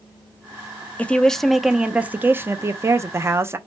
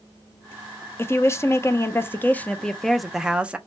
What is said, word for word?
If you wish to make any investigation of the affairs of the house,